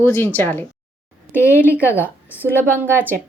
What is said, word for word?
పూజించాలి. తేలికగా సులభంగా చెప్